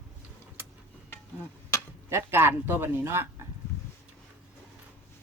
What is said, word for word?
จัดการตัวแบบนี้เนาะ